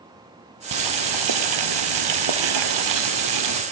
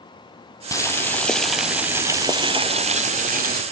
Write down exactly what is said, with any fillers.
(no speech)